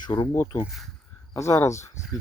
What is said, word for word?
роботу. А зараз